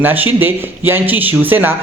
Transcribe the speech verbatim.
एकनाथ शिंदे यांची शिवसेना